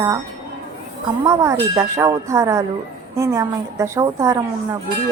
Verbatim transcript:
అమ్మవారి దశావతారాలు నేను ఆమె దశావతారం ఉన్న గుడి